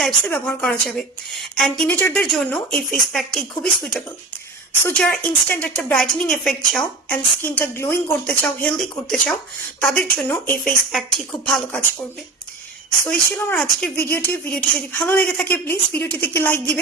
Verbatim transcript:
টাইপসে ব্যবহার করা যাবে। অ্যান্ড টিনেজারদের জন্য এই ফেস প্যাকটি খুবই সুইটেবল। সো যারা ইনস্ট্যান্ট একটা ব্রাইটেনিং এফেক্ট চাও অ্যান্ড স্কিনটা গ্লোয়িং করতে চাও, হেলদি করতে চাও, তাদের জন্য এই ফেস প্যাকটি খুব ভালো কাজ করবে। সো এই ছিল আমার আজকের ভিডিওটি। ভিডিওটি যদি ভালো লেগে থাকে প্লিজ ভিডিওটিতে একটি লাইক দিবে।